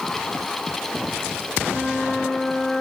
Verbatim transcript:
(no speech)